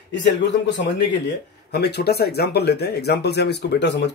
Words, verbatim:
इस एल्गोरिथम को समझने के लिए हम एक छोटा सा एग्जांपल लेते हैं, एग्जांपल से हम इसको बेटर समझ